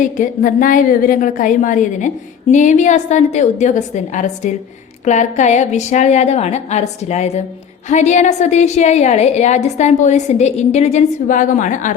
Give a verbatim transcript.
ക്ക് നിർണായക വിവരങ്ങൾ കൈമാറിയതിന് നേവി ആസ്ഥാനത്തെ ഉദ്യോഗസ്ഥൻ അറസ്റ്റിൽ. ക്ലർക്കായ വിശാൽ യാദവാണ് അറസ്റ്റിലായത്. ഹരിയാന സ്വദേശിയായ ഇയാളെ രാജസ്ഥാൻ പോലീസിന്റെ ഇന്റലിജൻസ് വിഭാഗമാണ്